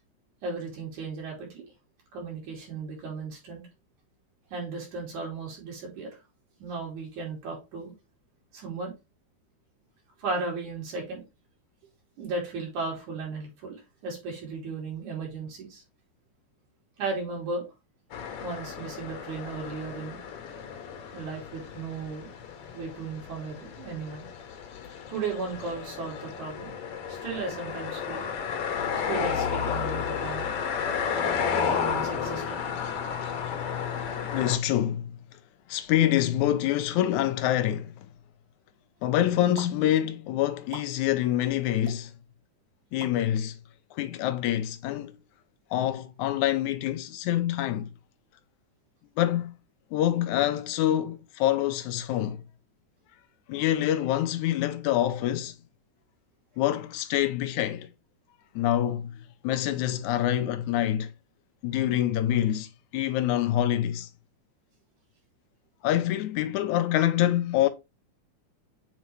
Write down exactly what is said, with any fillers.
Everything changed rapidly. Communication became instant and distance almost disappear. Now we can talk to someone far away in second. That feel powerful and helpful, especially during emergencies. I remember once missing a train earlier in life with no way to inform anyone. Today, one call solved the problem. Still, I sometimes feel speed has taken over the convenience existed. It's true. Speed is both useful and tiring. Mobile phones made work easier in many ways. Emails, quick updates, and off online meetings save time. But work also follows us home. Earlier, once we left the office, work stayed behind. Now, messages arrive at night, during the meals, even on holidays. I feel people are connected all